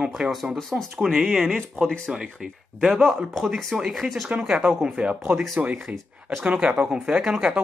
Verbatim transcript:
كومبريونسيون دو سونس تكون هي نيت برودكسيون اكريت. دابا البرودكسيون اكريت اش كانوا كيعطيوكم فيها؟ برودكسيون اكريت اش كانوا كيعطيوكم فيها؟ كانوا كيعطيو